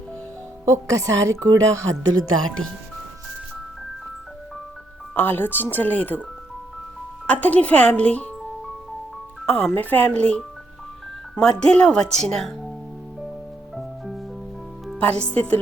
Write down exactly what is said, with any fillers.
ఒక్కసారి కూడా హద్దులు దాటి ఆలోచించలేదు. అతని ఫ్యామిలీ, ఆమె ఫ్యామిలీ మధ్యలో వచ్చిన పరిస్థితులు